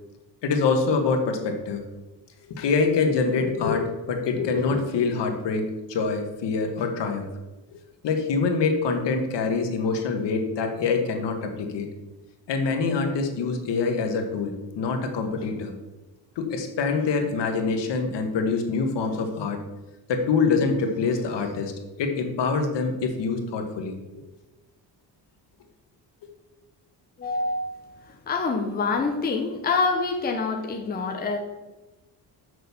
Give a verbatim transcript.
It is also about perspective. A I can generate art, but it cannot feel heartbreak, joy, fear, or triumph. Like human made content carries emotional weight that A I cannot replicate. And many artists use A I as a tool, not a competitor. To expand their imagination and produce new forms of art, the tool doesn't replace the artist, it empowers them if used thoughtfully. Um, one thing uh, we cannot ignore uh,